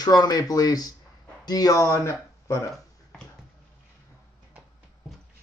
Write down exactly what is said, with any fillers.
Toronto Maple Leafs, Dion Phaneuf.